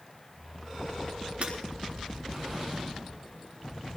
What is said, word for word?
(no speech)